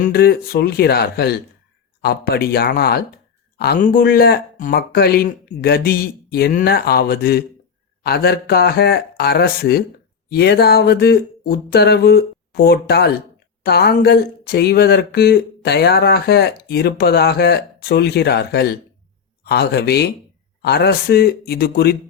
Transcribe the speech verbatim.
என்று சொல்கிறார்கள். அப்படியானால் அங்குள்ள மக்களின் கதி என்ன ஆவது? அதற்காக அரசு ஏதாவது உத்தரவு போட்டால் தாங்கள் செய்வதற்கு தயாராக இருப்பதாக சொல்கிறார்கள். ஆகவே அரசு இது குறித்து